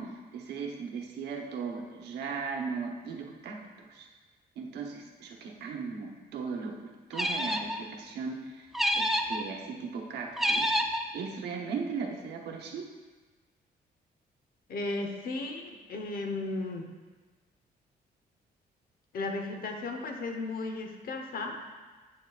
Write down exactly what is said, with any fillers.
ese desierto llano y los cactus. Entonces, yo que amo todo lo, toda la vegetación este, así tipo cactus, ¿es realmente la que se da por allí? Eh, sí, eh, la vegetación pues es muy escasa,